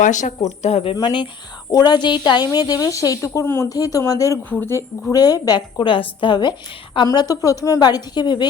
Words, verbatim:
আশা করতে হবে, মানে ওরা যেই টাইমে দেবে সেইটুকুর মধ্যেই তোমাদের ঘুরে ঘুরে ব্যাক করে আসতে হবে। আমরা তো প্রথমে বাড়ি থেকে ভেবে